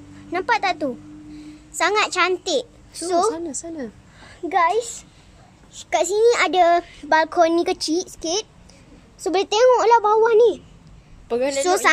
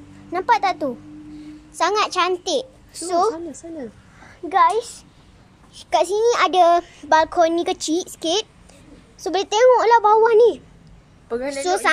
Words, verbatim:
Nampak tak tu? Sangat cantik. So, sana, sana. Guys, kat sini ada balkoni kecil sikit. So, boleh tengoklah bawah ni. So,